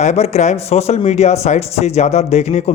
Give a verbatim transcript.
cyber crime social media sites से ज़्यादा देखने को